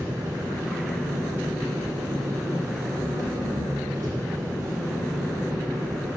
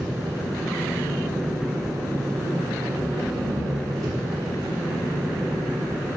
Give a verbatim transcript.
(no speech)